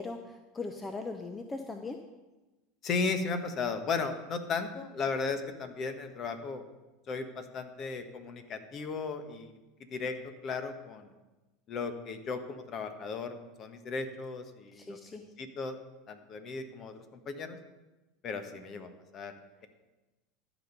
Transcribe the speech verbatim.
cruzara los límites también? Sí, sí me ha pasado. Bueno, no tanto, la verdad es que también en el trabajo soy bastante comunicativo y y directo, claro, con lo que yo como trabajador son mis derechos y Sí, lo que sí. necesito, tanto de mí como de otros compañeros, pero sí me llegó a pasar.